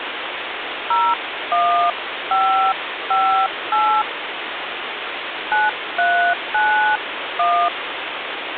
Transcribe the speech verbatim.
(no speech)